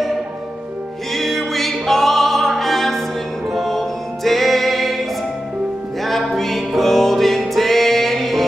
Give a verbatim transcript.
Here we are as in golden days, happy golden days.